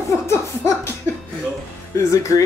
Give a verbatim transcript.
What the fuck? Oh. Is it creepy?